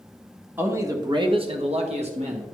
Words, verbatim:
Only the bravest and the luckiest men